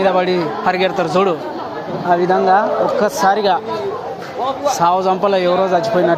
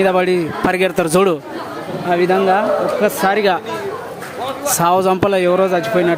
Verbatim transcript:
పడి పరిగెడతారు చూడు, ఆ విధంగా ఒక్కసారిగా సావు జంపలో ఎవరో చచ్చిపోయినట్టు